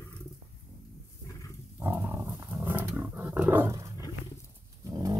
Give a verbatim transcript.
Oh.